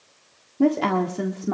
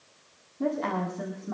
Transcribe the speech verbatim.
Miss Allison smiled.